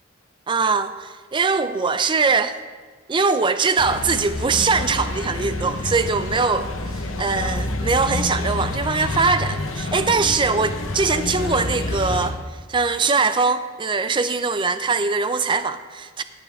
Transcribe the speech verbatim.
啊，因为我是，因为我知道自己不擅长这项运动，所以就没有，呃，没有很想着往这方面发展。哎，但是我之前听过那个像徐海峰那个社区运动员他的一个人物采访，